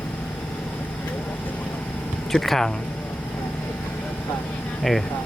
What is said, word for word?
จุดข้างเออ